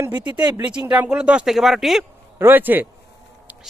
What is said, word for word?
ভিত্তিতে ব্লিচিং ড্রামগুলো দশ থেকে বারোটি রয়েছে।